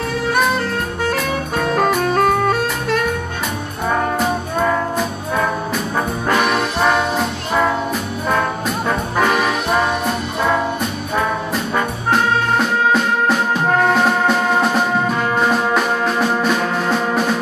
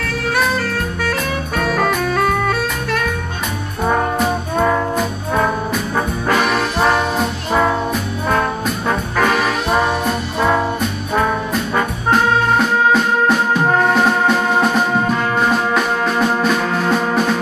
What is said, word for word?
(no speech)